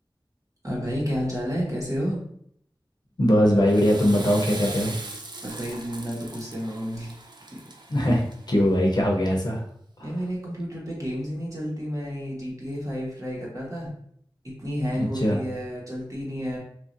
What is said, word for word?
और भाई क्या हाल चाल है, कैसे हो? बस भाई बढ़िया। तुम बताओ क्या कर रहे हो? पता ही नहीं लगा तो गुस्से में होगे। क्यों भाई, क्या हो गया ऐसा? ये मेरे कंप्यूटर पे गेम्स ही नहीं चलती। मैं ये G T A five try कर रहा था, इतनी हैंग अच्छा। होती है, चलती ही नहीं है।